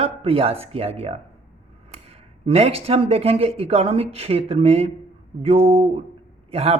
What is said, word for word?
प्रयास किया गया। नेक्स्ट हम देखेंगे इकोनॉमिक क्षेत्र में जो यहाँ